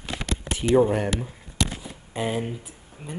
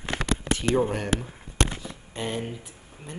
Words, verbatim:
T R M, and